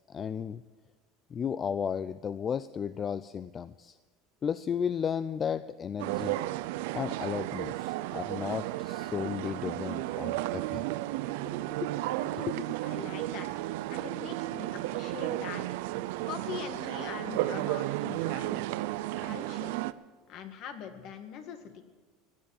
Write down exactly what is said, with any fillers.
and you avoid the worst withdrawal symptoms. Plus, you will learn that energy and alertness are not solely dependent on caffeine. Exactly. It makes me appreciate that coffee and tea are more about strategy and habit than necessity.